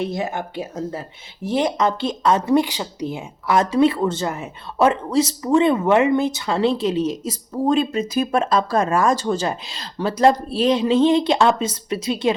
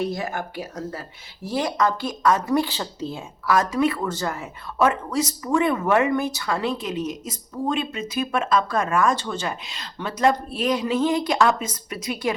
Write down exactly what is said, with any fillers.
है आपके अंदर, ये आपकी आत्मिक शक्ति है, आत्मिक ऊर्जा है। और इस पूरे वर्ल्ड में छाने के लिए, इस पूरी पृथ्वी पर आपका राज हो जाए, मतलब ये नहीं है कि आप इस पृथ्वी के